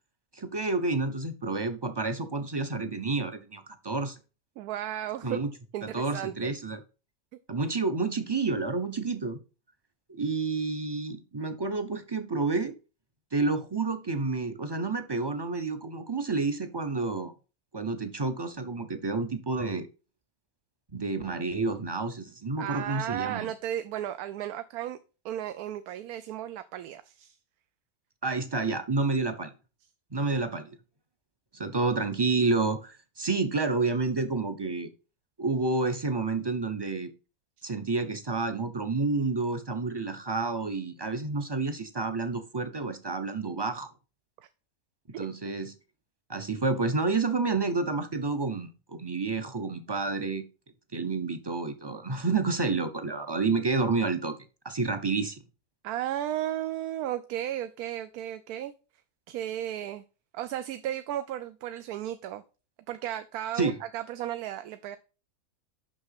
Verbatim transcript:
Okey, okey, ¿no? Entonces probé, pa para eso, ¿cuántos años habré tenido? Habré tenido catorce, Guau, no mucho, catorce, interesante. trece, o sea, muy chi muy chiquillo, la verdad, muy chiquito. Y me acuerdo, pues, que probé, te lo juro que me o sea, no me pegó, no me dio como ¿cómo se le dice cuando cuando te choca? O sea, como que te da un tipo de de mareos, náuseas, así, no me acuerdo cómo se Ah, llama. no te bueno, al menos acá en en en mi país le decimos la pálida. Ahí está, ya, no me dio la pálida, no me dio la pálida. O sea, todo tranquilo. Sí, claro, obviamente como que hubo ese momento en donde sentía que estaba en otro mundo, estaba muy relajado y a veces no sabía si estaba hablando fuerte o estaba hablando bajo. Entonces, así fue, pues, ¿no? Y esa fue mi anécdota más que todo con, con mi viejo, con mi padre, que, que él me invitó y todo, ¿no? Fue una cosa de loco, la verdad. Y me quedé dormido al toque, así rapidísimo. Ah, okey, okey, okey, okey. Que, o sea, sí te dio como por por el sueñito, porque a cada un Sí, a cada persona le da le pega.